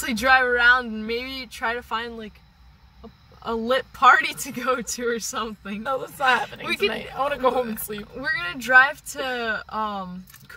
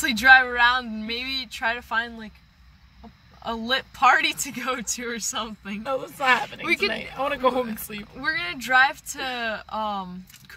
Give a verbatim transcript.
like drive around and maybe try to find like a, a lit party to go to or something. No, that's not happening we tonight. Could, I want to go home and sleep. We're gonna drive to um